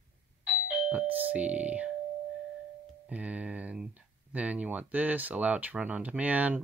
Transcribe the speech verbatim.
Let's see. And then you want this, allow it to run on demand.